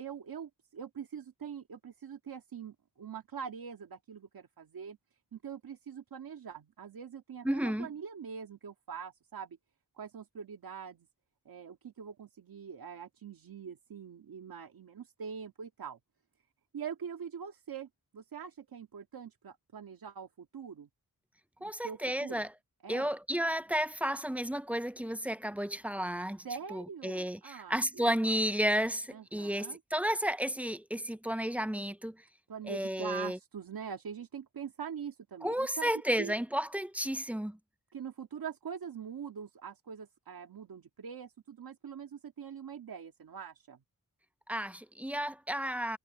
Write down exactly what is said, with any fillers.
Eu, eu, eu, preciso ter, eu preciso ter, assim, uma clareza daquilo que eu quero fazer, então eu preciso planejar. Às vezes eu tenho até uma Uhum. planilha mesmo que eu faço, sabe? Quais são as prioridades, eh, o que que eu vou conseguir, eh, atingir, assim, em ma em menos tempo e tal. E aí eu queria ouvir de você. Você acha que é importante pla planejar o futuro? Com O seu futuro? certeza. Eu É? e eu até faço a mesma coisa que você acabou de falar, de tipo, Sério? eh, Ah, as que legal. planilhas e esse Aham. todo essa esse esse planejamento, Planilha de eh gastos, né, acho que a gente tem que pensar nisso também. A Com gente sabe certeza, é que importantíssimo. que no futuro as coisas mudam, as coisas, eh, mudam de preço, tudo, mas pelo menos você tem ali uma ideia, você não acha? Acho. E a a